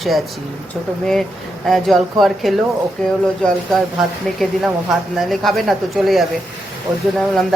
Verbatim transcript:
বসে আছি। ছোটো মেয়ে জল খাওয়ার খেলো, ওকে হলো জল খাওয়ার ভাত মেখে দিলাম, ও ভাত নাহলে খাবে না তো চলে যাবে, ওর জন্য বললাম